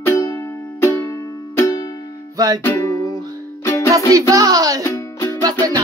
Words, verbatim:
Weil du hast die Wahl, was denn